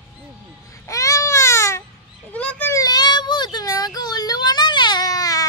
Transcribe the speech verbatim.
এমা এগুলো তো লেবু, তুমি আমাকে উল্লু বানালে।